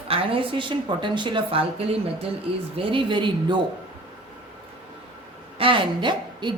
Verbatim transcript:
ionization potential of alkali metal is very very low, and it